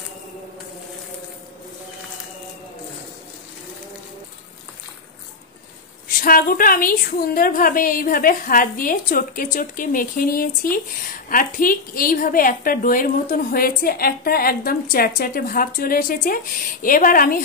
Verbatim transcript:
সাগুটা আমি সুন্দরভাবে এইভাবে হাত দিয়ে চটকে চটকে মেখে নিয়েছি আর ঠিক এইভাবে একটা ডোয়ের মতন হয়েছে, একটা একদম চ্যাটচ্যাটে ভাব চলে এসেছে। এবার আমি